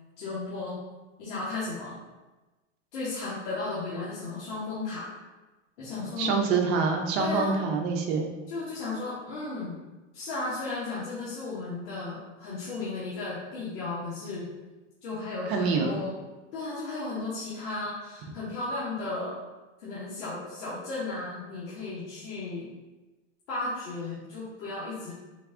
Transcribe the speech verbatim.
直播，你想要看什么？最常得到的回答是什么？双峰塔。就想说，双子塔、双峰对啊，塔那些。就就想说，嗯，是啊，虽然讲真的是我们的很出名的一个地标，可是就还有看腻了。很多，对啊，就还有很多其他很漂亮的可能小小镇啊，你可以去发掘，就不要一直